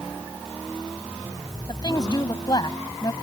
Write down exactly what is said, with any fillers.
But things do look black. Nope.